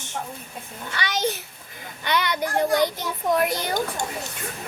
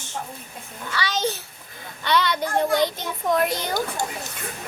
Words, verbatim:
Ay, I have been waiting for you.